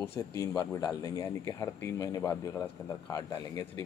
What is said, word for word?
उसे तीन बार भी डाल देंगे, यानी कि हर तीन महीने बाद भी अगर इसके अंदर खाद डालेंगे।